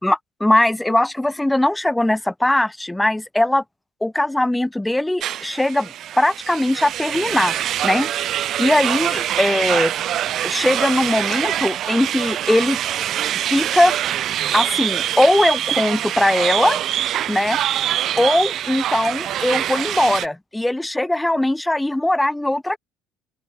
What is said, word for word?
Ma mas eu acho que você ainda não chegou nessa parte, mas ela o casamento dele chega praticamente a terminar, né. E aí, eh, chega num momento em que ele fica assim: "Ou eu conto pra ela, né, ou então eu vou embora". E ele chega realmente a ir morar em outra